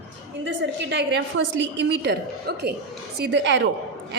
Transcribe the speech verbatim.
In the circuit diagram, firstly emitter. Okay, see the arrow.